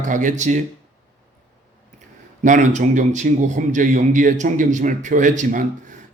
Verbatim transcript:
가겠지. 나는 종종 친구 홈즈의 용기에 존경심을 표했지만